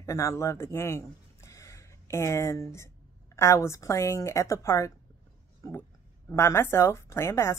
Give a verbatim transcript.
and I love the game. And I was playing at the park by myself, playing basketball.